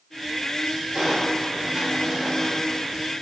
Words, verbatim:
(no speech)